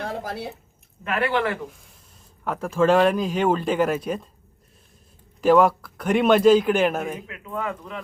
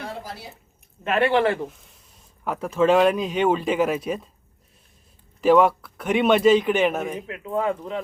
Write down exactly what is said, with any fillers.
पाणी आहे डायरेक्ट वाला येतो. आता थोड्या वेळाने हे उलटे करायचे आहेत तेव्हा खरी मजा इकडे येणार आहे. पेटवा धुरा